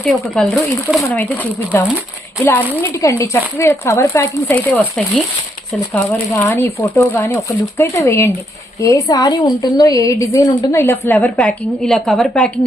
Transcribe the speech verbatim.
ఒక కలర్, ఇది కూడా మనం అయితే చూపిద్దాము. ఇలా అన్నిటికండి చక్కగా కవర్ ప్యాకింగ్స్ అయితే వస్తాయి. అసలు కవర్ కానీ ఫోటో కానీ ఒక లుక్ అయితే వేయండి. ఏ సారీ ఉంటుందో ఏ డిజైన్ ఉంటుందో ఇలా ఫ్లవర్ ప్యాకింగ్, ఇలా కవర్ ప్యాకింగ్